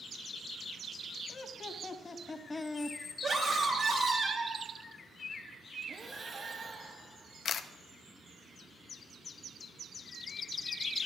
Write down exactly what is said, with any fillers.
(no speech)